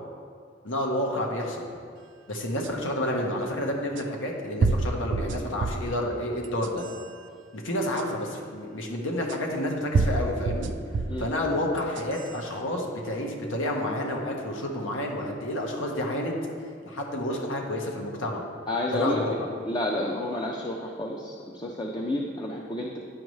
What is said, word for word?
انما الواقع بيحصل، بس الناس ما كانتش واخده بالها منه. على فكره ده بنمسك حاجات اللي الناس ما كانتش واخده بالها منها، الناس ما تعرفش ايه ده، ايه الدار ده. في ناس عارفه بس مش من ضمن الحاجات الناس بتركز فيها قوي، فاهم؟ فانا واقع حياه اشخاص بتعيش بطريقه معينه واكل وشرب معين، وقد ايه الاشخاص دي عانت لحد ما وصلوا لحاجه كويسه في المجتمع. عايز اقول لك لا لا هو ملهاش واقع خالص، مسلسل جميل انا بحبه جدا.